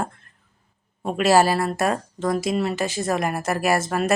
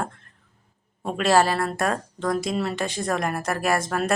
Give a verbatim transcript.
उकळी आल्यानंतर दोन तीन मिनटं शिजवल्यानंतर गॅस बंद